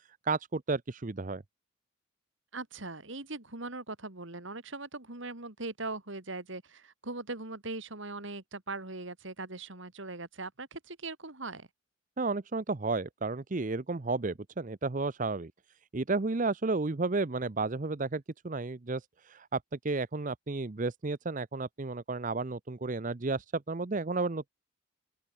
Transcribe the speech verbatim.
কাজ করতে আরকি সুবিধা হয়। আচ্ছা, এই যে ঘুমানোর কথা বললেন, অনেক সময় তো ঘুমের মধ্যে এটাও হয়ে যায় যে ঘুমোতে, ঘুমোতেই সময় অনেকটা পার হয়ে গেছে, কাজের সময় চলে গেছে। আপনার ক্ষেত্রে কি এরকম হয়? হ্যাঁ, অনেক সময় তো হয়। কারণ কি এরকম হবে বুঝছেন? এটা হওয়া স্বাভাবিক। এটা হইলে আসলে ওইভাবে মানে বাজেভাবে দেখার কিছু নাই। জাস্ট আপনাকে এখন আপনি রেস্ট নিয়েছেন। এখন আপনি মনে করেন আবার নতুন করে এনার্জি আসছে আপনার মধ্যে। এখন আবার ন